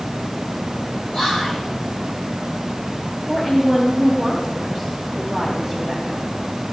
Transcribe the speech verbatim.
Why? Or anyone who wants